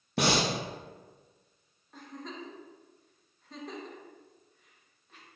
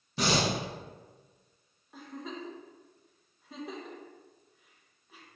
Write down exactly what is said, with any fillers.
(no speech)